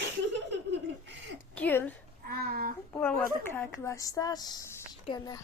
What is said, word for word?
Gül. Aa, bulamadık arkadaşlar. Gene.